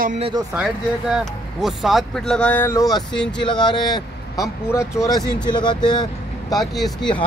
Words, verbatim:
हमने जो side Jack है वो सात फीट लगाए हैं, लोग अस्सी इंची लगा रहे हैं, हम पूरा चौरासी इंची लगाते हैं ताकि इसकी